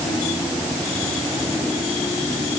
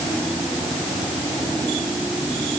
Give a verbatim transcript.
(no speech)